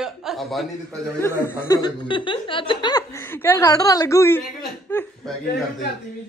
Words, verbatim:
ਆ ਬਾਨੀ ਦਿੱਤਾ ਜਾਵੇ ਜਿਹੜਾ ਠੰਡ ਨਾ ਲੱਗੂਗੀ ਅੱਛਾ ਕਹਿੰਦਾ ਠੰਡ ਨਾ ਲੱਗੂਗੀ ਪੈਕਿੰਗ ਕਰਦੇ